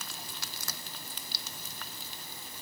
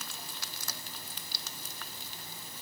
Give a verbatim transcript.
(no speech)